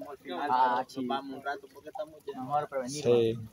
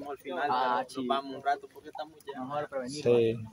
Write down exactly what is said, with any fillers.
Al final, ah, nos vamos un rato porque está muy lleno. Mejor prevenir. Sí.